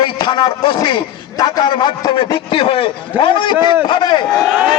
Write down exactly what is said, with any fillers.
এই থানার ওসি টাকার মাধ্যমে বিক্রি হয়ে অনৈতিকভাবে